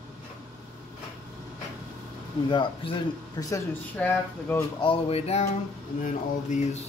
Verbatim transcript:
We got precision, precision shaft that goes all the way down, and then all of these